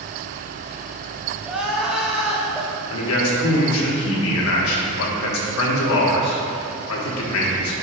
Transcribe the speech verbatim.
Against whom should he be in action but against friends of ours? I think it may be his